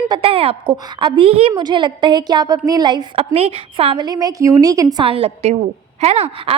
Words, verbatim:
पता है आपको, अभी ही मुझे लगता है कि आप अपनी लाइफ, अपनी फैमिली में एक यूनिक इंसान लगते हो, है ना।